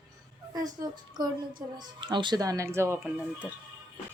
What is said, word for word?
औषध आणायला जाऊ आपण नंतर.